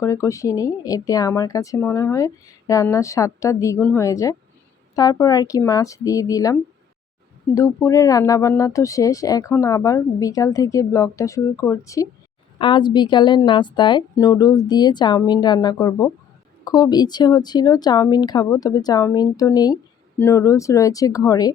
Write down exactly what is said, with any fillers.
করে কষিয়ে নিই। এতে আমার কাছে মনে হয় রান্নার স্বাদটা দ্বিগুণ হয়ে যায়। তারপর আর কি মাছ দিয়ে দিলাম। দুপুরে রান্নাবান্না তো শেষ, এখন আবার বিকাল থেকে ব্লগটা শুরু করছি। আজ বিকালের নাস্তায় নুডলস দিয়ে চাউমিন রান্না করব। খুব ইচ্ছে হচ্ছিল চাউমিন খাবো, তবে চাউমিন তো নেই, নুডলস রয়েছে ঘরে।